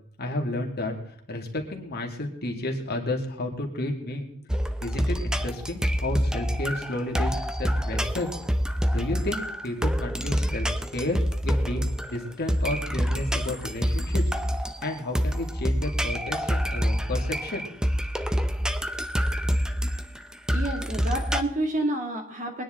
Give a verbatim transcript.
I have learned that respecting myself teaches others how to treat me. Isn't it interesting how self care slowly builds self respect? Do you think people confuse self care with being distant or careless about relationships? And how can we change their perception? Uh, perception? Yes, that confusion uh, happens